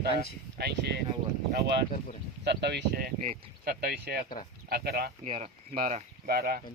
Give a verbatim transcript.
ऐंशी ऐंशी नव्वद सत्तावीसशे एक सत्तावीसशे अकरा अकरा बारा बारा